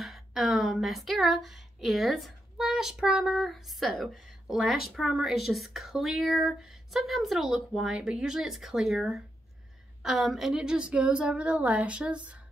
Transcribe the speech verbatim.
um, mascara is lash primer. So lash primer is just clear. Sometimes it'll look white, but usually it's clear. Um, and it just goes over the lashes